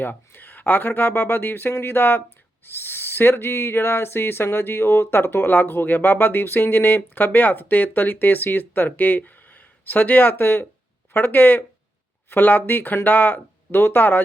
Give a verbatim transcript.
ਆ। ਆਖਰਕਾਰ ਬਾਬਾ ਦੀਪ ਸਿੰਘ ਜੀ ਦਾ ਸਿਰ ਜੀ ਜਿਹੜਾ ਸੀ ਸੰਗਤ ਜੀ ਉਹ ਧੜ ਤੋਂ ਅਲੱਗ ਹੋ ਗਿਆ। ਬਾਬਾ ਦੀਪ ਸਿੰਘ ਜੀ ਨੇ ਖੱਬੇ ਹੱਥ 'ਤੇ ਤਲੀ 'ਤੇ ਸੀਸ ਧਰ ਕੇ, ਸੱਜੇ ਹੱਥ ਫੜ ਕੇ ਫੌਲਾਦੀ ਖੰਡਾ ਦੋ ਧਾਰਾ